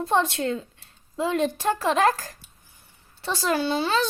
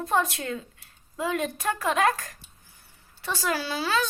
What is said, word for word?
Bu parçayı böyle takarak tasarımımız